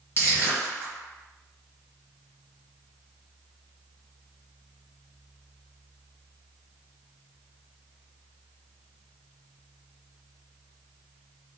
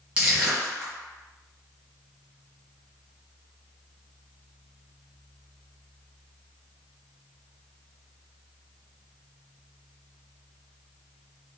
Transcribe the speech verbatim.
(no speech)